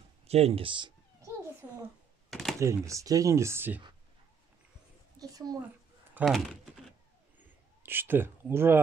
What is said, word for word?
Genghis. Genghis mi? Genghis. Genghis. Genghis mi? Kan. İşte. Ura.